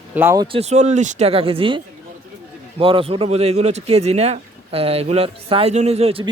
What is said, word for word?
লাউ হচ্ছে চল্লিশ টাকা কেজি, বড় ছোটো বোঝা এগুলো হচ্ছে কেজি না, এগুলোর সাইজ অনুযায়ী হচ্ছে